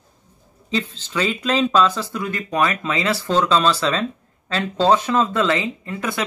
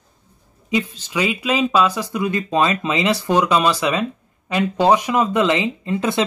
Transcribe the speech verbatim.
If straight line passes through the point minus four comma seven and portion of the line intercepts